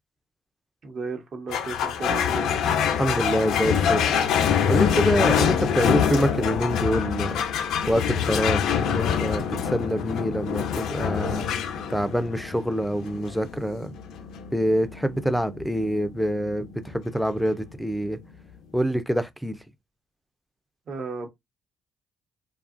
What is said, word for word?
زي الفل يا سيف، انت إيه الاخبار؟ الحمد لله زي الفل. قولي كده، ايه اللي انت بتعمله في يومك اليومين دول وقت الفراغ؟ يعني انت بتتسلى بيه لما تبقى تعبان من الشغل او من المذاكرة؟ بتحب تلعب ايه؟ ب- بتحب تلعب رياضة ايه؟ قولي كده، احكيلي. آه